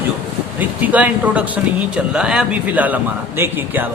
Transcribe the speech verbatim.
जो ऋतिक का इंट्रोडक्शन ही चल रहा है अभी फिलहाल हमारा, देखिए क्या